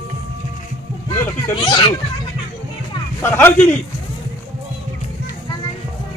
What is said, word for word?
Ini lebih dari itu. Sarhal gini.